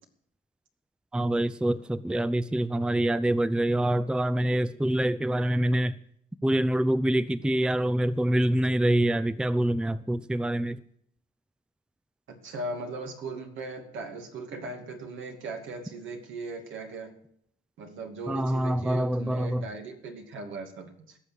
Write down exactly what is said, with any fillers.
हाँ भाई, सोच सकते हैं। अभी सिर्फ हमारी यादें बच गई। और तो और मैंने स्कूल लाइफ के बारे में मैंने पूरी नोटबुक भी लिखी थी यार, वो मेरे को मिल नहीं रही है। अभी क्या बोलूँ मैं आपको उसके बारे में। अच्छा, मतलब स्कूल में टा- स्कूल के टाइम पे तुमने क्या क्या चीजें की है, क्या क्या मतलब जो हाँ भी चीजें हाँ, की है वो बराबर तुमने बराबर। डायरी पे लिखा हुआ है सब कुछ।